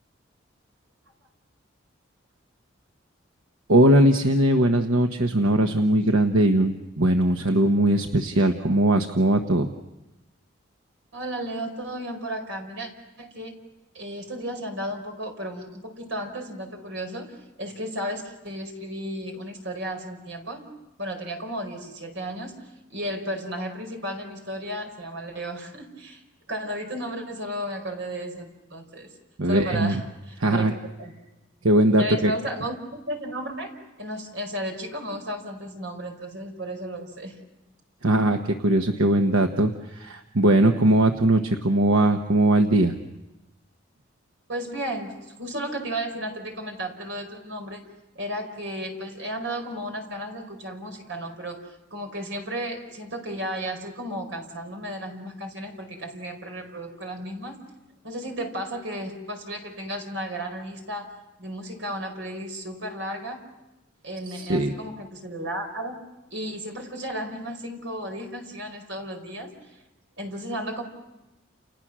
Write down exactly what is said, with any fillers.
Hola Licene, buenas noches, un abrazo muy grande y un, bueno, un saludo muy especial. ¿Cómo vas? ¿Cómo va todo? Hola Leo, ¿todo bien por acá? Mira que eh, estos días se han dado un poco, pero un un poquito antes, un dato curioso, es que sabes que yo escribí una historia hace un tiempo, bueno, tenía como diecisiete años y el personaje principal de mi historia se llama Leo. Cuando vi tu nombre solo me acordé de eso, entonces, solo para, Ve, para que te cuente. qué buen Ya dato ves, me que... gusta, me gusta mucho ese nombre, en los- o sea, de chico me gusta bastante ese nombre, entonces por eso lo sé. Ah, qué curioso, qué buen dato. Bueno, ¿cómo va tu noche? ¿Cómo va, cómo va el día? Pues bien, justo lo que te iba a decir antes de comentarte lo de tu nombre era que pues he andado como unas ganas de escuchar música, ¿no? Pero como que siempre siento que ya, ya estoy como cansándome de las mismas canciones porque casi siempre reproduzco las mismas. No sé si te pasa que es posible que tengas una gran lista de música, una playlist súper larga, en, en así Sí. como que en tu celular y siempre escuchas las mismas cinco o diez canciones todos los días. Entonces ando